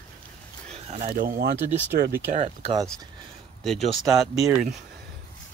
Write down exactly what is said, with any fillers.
and I don't want to disturb the carrot because they just start bearing